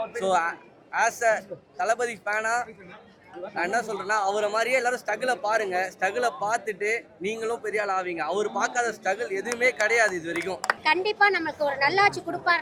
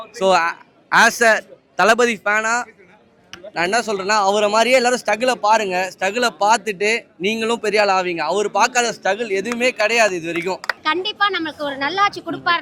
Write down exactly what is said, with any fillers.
So as a தளபதி ஃபேனா நான் என்ன சொல்கிறேன்னா, அவரை மாதிரியே எல்லாரும் ஸ்ட்ரகிளை பாருங்கள். ஸ்ட்ரகிளை பார்த்துட்டு நீங்களும் பெரிய ஆள் ஆவீங்க. அவர் பார்க்காத ஸ்ட்ரகிள் எதுவுமே கிடையாது இது வரைக்கும். கண்டிப்பாக நமக்கு ஒரு நல்லாட்சி கொடுப்பார்.